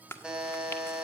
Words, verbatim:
(no speech)